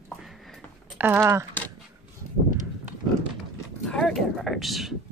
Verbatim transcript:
Uh, Target March.